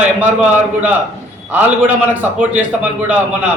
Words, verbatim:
MRO గారు కూడా వాళ్ళు కూడా మనకు సపోర్ట్ చేస్తామని కూడా మన